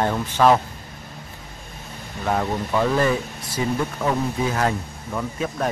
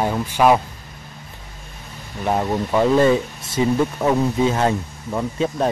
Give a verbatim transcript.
Ngày hôm sau là gồm có Lệ xin Đức ông vi hành đón tiếp đại